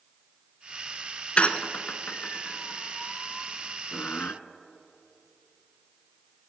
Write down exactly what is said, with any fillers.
(no speech)